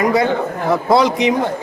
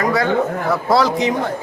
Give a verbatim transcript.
Well, uh, Paul Kim